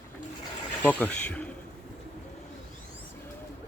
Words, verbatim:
Pokaż się.